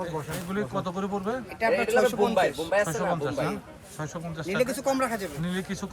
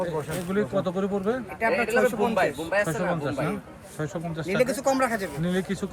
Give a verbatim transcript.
এগুলি কত করে পড়বে? এটা আপনার ছয়শো পঞ্চাশ। ছয়শো পঞ্চাশ না? ছয়শো পঞ্চাশ নিলে কিছু কম রাখা যাবে। নিলে কিছু